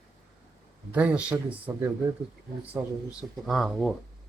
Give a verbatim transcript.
Де я ще десь садив? Де я тут відсаджував? А, о.